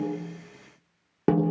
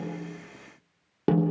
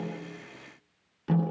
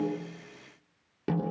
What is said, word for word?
(no speech)